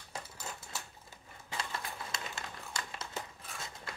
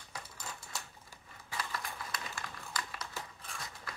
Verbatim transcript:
(no speech)